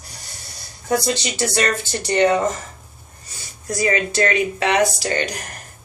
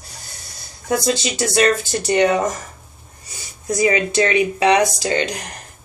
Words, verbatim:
That's what you deserve to do. Because you're a dirty bastard.